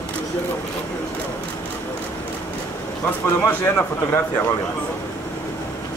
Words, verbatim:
Gospodo, može jedna fotografija, volim.